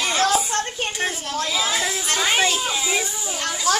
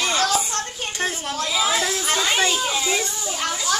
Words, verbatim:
Because it's like this.